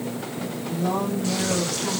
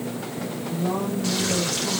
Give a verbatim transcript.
long, narrow tunnel.